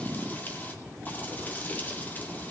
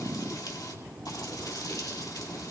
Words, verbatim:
(no speech)